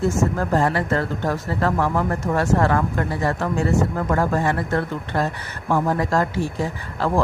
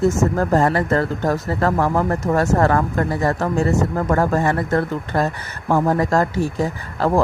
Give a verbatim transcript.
सिर में भयानक दर्द उठा। उसने कहा मामा मैं थोड़ा सा आराम करने जाता हूँ, मेरे सिर में बड़ा भयानक दर्द उठ रहा है। मामा ने कहा ठीक है। अब वो